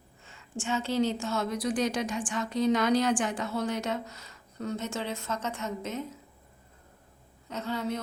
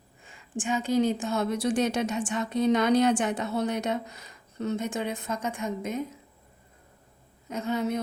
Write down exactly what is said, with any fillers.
ঝাঁকিয়ে নিতে হবে। যদি এটা ঝাঁকিয়ে না নেওয়া যায় তাহলে এটা ভেতরে ফাঁকা থাকবে। এখন আমি